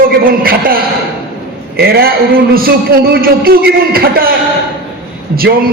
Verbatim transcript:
Kebun kata era uru lusup uru jotu kebun kata jom